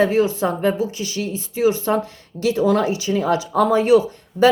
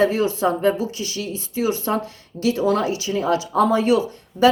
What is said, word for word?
seviyorsan ve bu kişiyi istiyorsan git ona içini aç. Ama yok ben